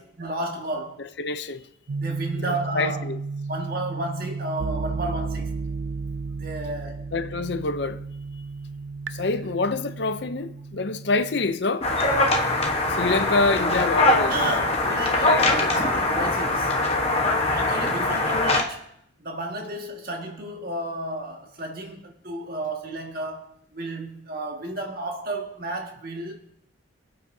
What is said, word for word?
Last ball. They finish it. They win the The fight uh, series. one ball one six uh, one ball one six. They That was a good one. Sai, what is the trophy name? That is Tri Series, no? Sri Lanka, India, Bangladesh. Tri Series. try series. Actually, before the match, the Bangladesh started to uh, sludging to uh, Sri Lanka will uh, will the after match will